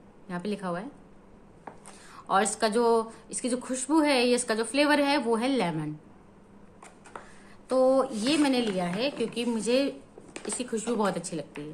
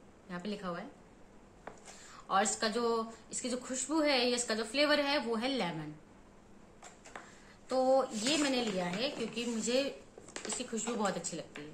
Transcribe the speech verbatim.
यहाँ पे लिखा हुआ है। और इसका जो इसकी जो खुशबू है, ये इसका जो फ्लेवर है वो है लेमन। तो ये मैंने लिया है क्योंकि मुझे इसकी खुशबू बहुत अच्छी लगती है।